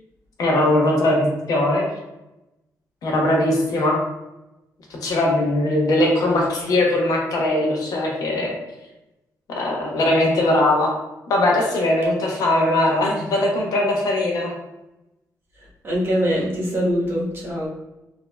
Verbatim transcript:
Era una tradizione, era bravissima, faceva de- delle acrobazie col mattarello, cioè che eh, veramente brava. Vabbè, adesso mi è venuta fame, Mara, vado a comprare la farina. Anche a me, ti saluto, ciao.